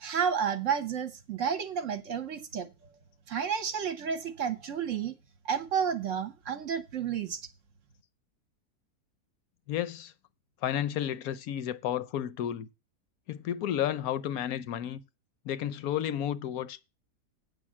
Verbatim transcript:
have advisors guiding them at every step. Financial literacy can truly empower the underprivileged. Yes, financial literacy is a powerful tool. If people learn how to manage money, they can slowly move towards